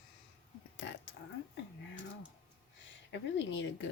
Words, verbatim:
Put that on, and now I really need a good